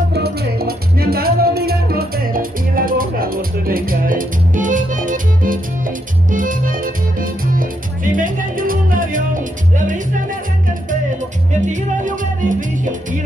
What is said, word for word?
problema, me han dado mi garrotera y la gorra no se me cae. Si me cayó un avión, la brisa me arranca el pelo, me tira de un edificio y